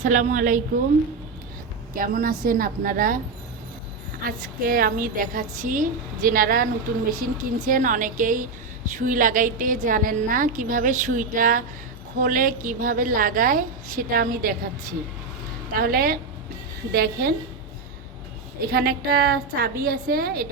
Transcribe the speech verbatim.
আসসালামু আলাইকুম, কেমন আছেন আপনারা? আজকে আমি দেখাচ্ছি যেনারা নতুন মেশিন কিনছেন, অনেকেই সুই লাগাইতে জানেন না, কিভাবে সুইটা খোলে কিভাবে লাগায় সেটা আমি দেখাচ্ছি। তাহলে দেখেন, এখানে একটা চাবি আছে, এটা